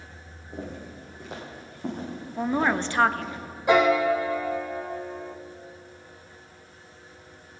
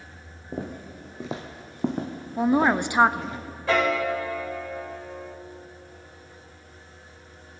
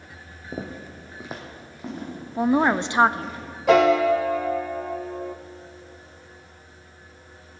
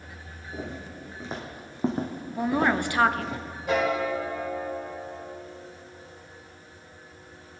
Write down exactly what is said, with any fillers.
While Nora was talking,